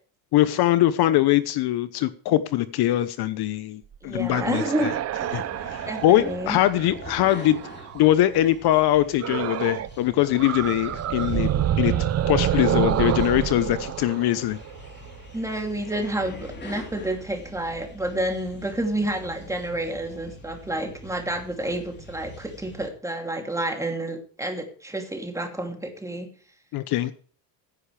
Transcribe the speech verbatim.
we found we found a way to to cope with the chaos and the, the yeah. badness there. Well, how did you how did was there any power outage when you were there, or because you lived in a in a in a posh place, or there were generators that kicked in immediately? No, we did have NEPA did take light, but then because we had like generators and stuff, like my dad was able to like quickly put the like light and electricity back on quickly. Okay.